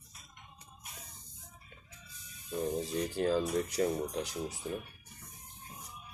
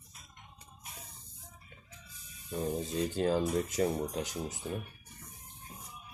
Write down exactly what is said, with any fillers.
Böyle zeytinyağını dökeceğim bu taşın üstüne.